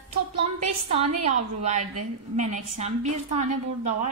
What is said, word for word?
Toplam beş tane yavru verdi menekşem. Bir tane burada var.